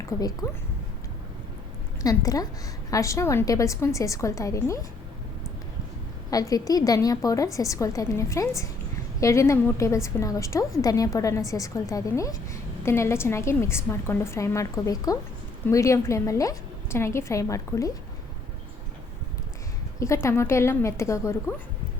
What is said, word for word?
ಮಾಡ್ಕೋಬೇಕು. ನಂತರ ಅರಿಶಿನ ಒನ್ ಟೇಬಲ್ ಸ್ಪೂನ್ ಸೇರಿಸ್ಕೊಳ್ತಾ ಇದ್ದೀನಿ. ಅದೇ ರೀತಿ ಧನಿಯಾ ಪೌಡರ್ ಸೇರಿಸ್ಕೊಳ್ತಾ ಇದ್ದೀನಿ ಫ್ರೆಂಡ್ಸ್. ಎರಡರಿಂದ ಮೂರು ಟೇಬಲ್ ಸ್ಪೂನ್ ಆಗೋಷ್ಟು ಧನಿಯಾ ಪೌಡರ್ನ ಸೇರಿಸ್ಕೊಳ್ತಾ ಇದ್ದೀನಿ. ಇದನ್ನೆಲ್ಲ ಚೆನ್ನಾಗಿ ಮಿಕ್ಸ್ ಮಾಡಿಕೊಂಡು ಫ್ರೈ ಮಾಡ್ಕೋಬೇಕು. ಮೀಡಿಯಮ್ ಫ್ಲೇಮಲ್ಲೇ ಚೆನ್ನಾಗಿ ಫ್ರೈ ಮಾಡ್ಕೊಳ್ಳಿ. ಈಗ ಟೊಮೊಟೊ ಎಲ್ಲ ಮೆತ್ತಗಾಗೋವರೆಗೂ